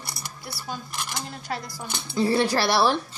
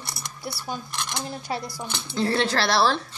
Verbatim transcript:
This one. I'm gonna try this one. You're gonna try that one?